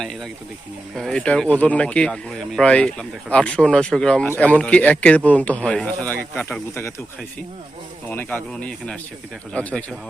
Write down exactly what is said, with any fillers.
এটার ওজন নাকি প্রায় আটশো নয়শো গ্রাম, এমনকি এক কেজি পর্যন্ত হয়। আসার আগে কাটার গুতা গাতেও খাইছি, অনেক আগ্রহ নিয়ে এখানে আসছি। আচ্ছা আচ্ছা।